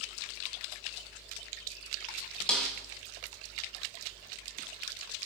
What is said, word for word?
(no speech)